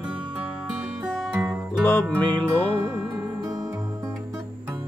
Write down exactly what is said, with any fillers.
Love me, Lord.